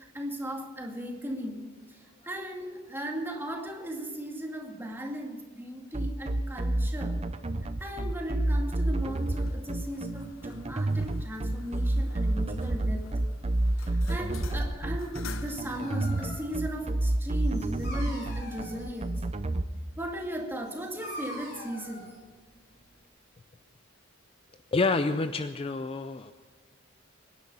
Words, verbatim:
and soft awakening. And, and the autumn is a season of balance, beauty, and culture. And when it comes to the monsoon, it's a season of dramatic transformation and emotional depth. And, uh, and the summers, a season of extremes, memories, and resilience. What are your thoughts? What's your favorite season? Yeah, you mentioned, you know,